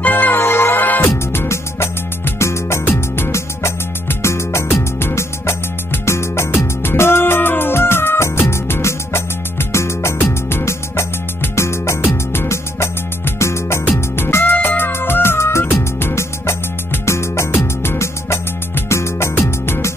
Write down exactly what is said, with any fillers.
(no speech)